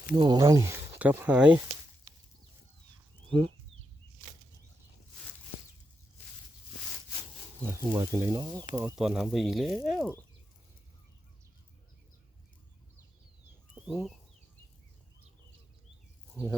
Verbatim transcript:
น้องทางนี้กลับหายมาขึ้นมาจังเลยเนาะเอาตอนน้ำไปอีกแล้วนี่ครับ